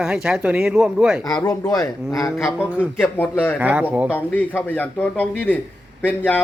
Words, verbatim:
ให้ใช้ตัวนี้ร่วมด้วยอ่าร่วมด้วยอ่าครับก็คือเก็บหมดเลยระบบตองดี้เข้าไปอย่างตัวตองดี้นี่เป็นยา